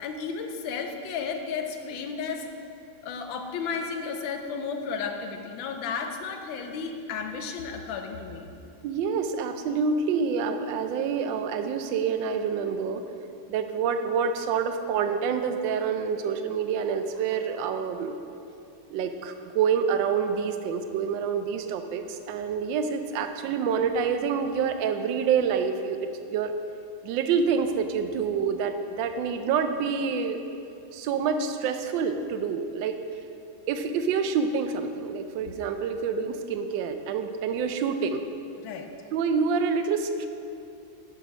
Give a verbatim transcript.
And even self-care gets framed as uh, optimizing yourself for more productivity. Now that's not healthy ambition according to me. Yes, absolutely. Uh, As I, uh, as you say, and I remember that what what sort of content is there on social media and elsewhere, um, like going around these things, going around these topics, and yes, it's actually monetizing your everyday life. You, it's your little things that you do that that need not be so much stressful to do. Like if if you're shooting something, like for example, if you're doing skincare and and you're shooting, Right. so you are a little st-